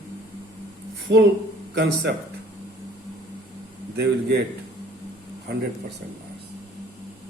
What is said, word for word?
full concept, they will get one hundred percent marks.